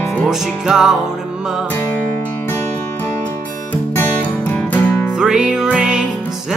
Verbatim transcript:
before she called him up. Three rings